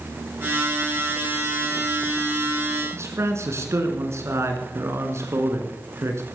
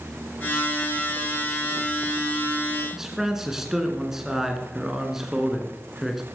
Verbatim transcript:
Frances stood at one side, her arms folded, her